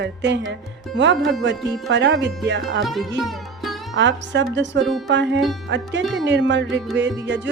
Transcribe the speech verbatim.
करते हैं वह भगवती पराविद्या आप ही है। आप शब्द स्वरूपा हैं। अत्यंत निर्मल ऋग्वेद यजुर्वेद